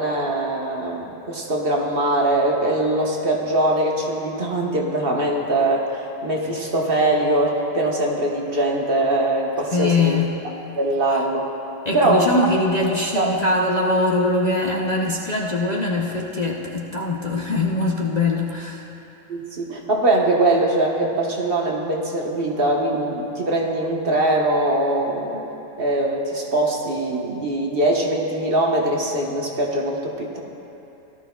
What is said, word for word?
eh, questo gran mare e lo spiaggione che c'è lì davanti è veramente mefistofelico, è pieno sempre di gente eh, qualsiasi E, dell'anno. ecco, Però diciamo che l'idea di uscire di casa dal lavoro, quello che è andare in spiaggia, quello in effetti è, è tanto, è molto bello. sì, sì. Ma poi anche quello, cioè anche Barcellona è ben servita, quindi ti prendi un treno, eh, ti sposti di dieci venti km e sei in una spiaggia molto più